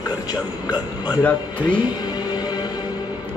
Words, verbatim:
कर जंगल रात्रि